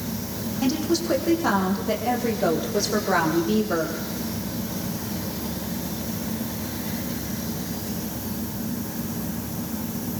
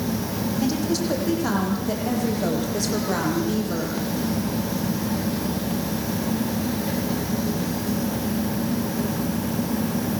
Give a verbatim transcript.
and it was quickly found that every vote was for Brownie Beaver.